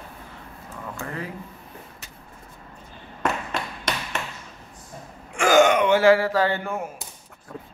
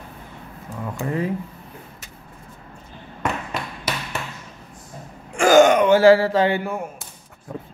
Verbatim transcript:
Okay. Uh, wala na tayo nung